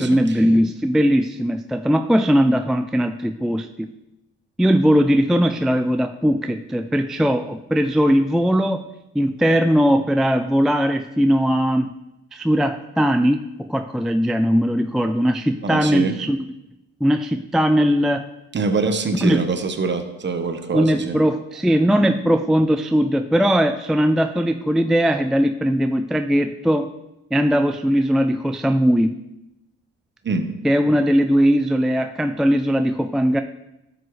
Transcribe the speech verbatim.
Per me è bellissi- bellissima è stata, ma poi sono andato anche in altri posti. Io il volo di ritorno ce l'avevo da Phuket, perciò ho preso il volo interno per eh, volare fino a Surattani o qualcosa del genere, non me lo ricordo, una Ah, città nel sì. sud, una città nel, Eh, pare a non sentire una nel- cosa Surat non qualcosa, nel sì. pro- sì, non nel profondo sud, però eh, sono andato lì con l'idea che da lì prendevo il traghetto e andavo sull'isola di Koh Samui, Mm. che è una delle due isole accanto all'isola di Koh Phangan.